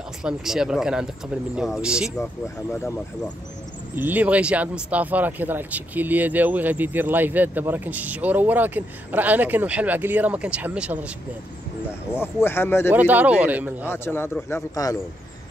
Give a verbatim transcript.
اصلا كشاب راه كان عندك قبل مني وداك الشيء. بالنسبه خويا حماده مرحبا. اللي بغى يجي عند مصطفى راه كيهضر على التشكيل اليدوي غادي يدير لايفات دابا راه كنشجعو راه راه كن راه انا كنوحل معاه قال لي راه ما كنتحملش هضره بنادم. لا هو خويا حماده وراه ضروري من ها تنهضروا حنا في القانون